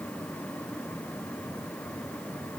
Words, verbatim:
(no speech)